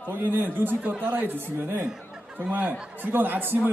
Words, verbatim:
거기는 눈치껏 따라해 주시면은 정말 즐거운 아침을